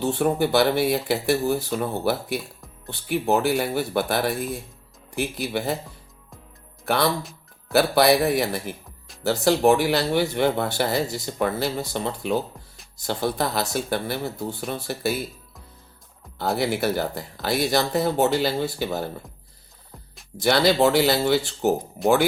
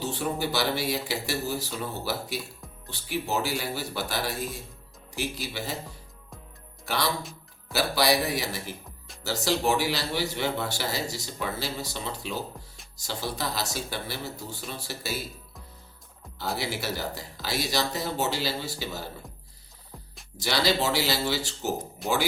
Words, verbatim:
दूसरों के बारे में यह कहते हुए सुना होगा कि उसकी बॉडी लैंग्वेज बता रही है थी कि वह काम कर पाएगा या नहीं। दरअसल बॉडी लैंग्वेज वह भाषा है जिसे पढ़ने में समर्थ लोग सफलता हासिल करने में दूसरों से कई आगे निकल जाते हैं। आइए जानते हैं बॉडी लैंग्वेज के बारे में। जाने बॉडी लैंग्वेज को। बॉडी